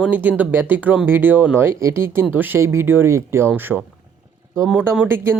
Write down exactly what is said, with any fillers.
উনি কিন্তু ব্যতিক্রম ভিডিও নয়, এটি কিন্তু সেই ভিডিওরই একটি অংশ। তো মোটামুটি কিন্তু